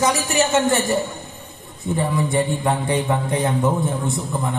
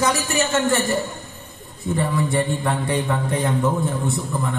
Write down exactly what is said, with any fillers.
Kali teriakan saja sudah menjadi bangkai-bangkai yang baunya busuk kemana.